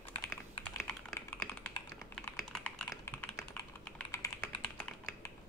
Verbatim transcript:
(no speech)